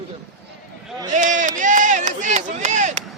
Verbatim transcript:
Bien, bien, es eso, bien.